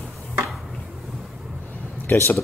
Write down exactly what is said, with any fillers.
Okay, so the